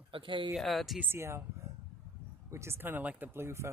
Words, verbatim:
Okay, uh, T C L, which is kind of like the blue phone.